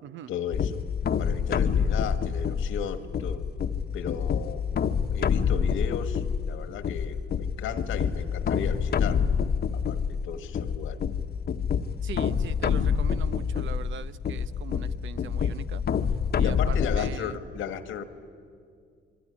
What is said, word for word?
Ujú. Todo eso, para evitar el desgaste, la erosión, todo. Pero he visto videos, la verdad que me encanta y me encantaría visitar, aparte de todos esos lugares. Sí, sí, te los recomiendo mucho. La verdad es que es como una experiencia muy única. Y Y aparte la aparte, gastro, la gastro,